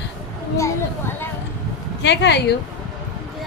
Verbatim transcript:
क्या खाई हो?